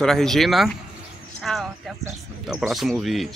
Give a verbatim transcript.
Doutora Regina. Tchau, até o próximo vídeo. Até o próximo vídeo.